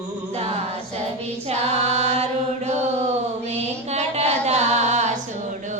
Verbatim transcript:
దాస విచారుడు వెంకటదాసుడు